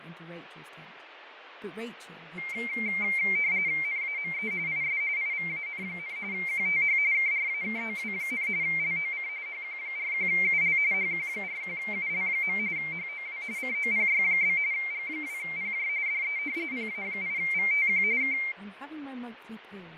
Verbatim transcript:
into Rachel's tent. But Rachel had taken the household idols and hidden them in, the, in her camel's saddle, and now she was sitting on them. When Laban had thoroughly searched her tent without finding them, she said to her father, "Please, sir, forgive me if I don't get up for you. I'm having my monthly period."